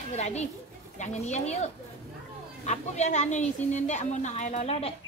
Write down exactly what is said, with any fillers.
Tadi, jangan iya yuk. Aku biasanya di sini dek mau nang air lolo dek.